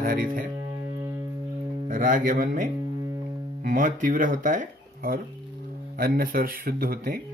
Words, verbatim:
आधारित है। राग यमन में म तीव्र होता है और अन्य स्वर शुद्ध होते हैं।